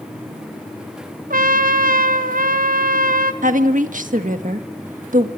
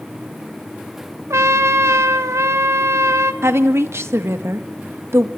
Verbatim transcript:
Having reached the river, the